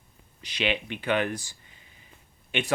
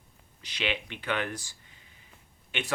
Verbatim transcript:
shit because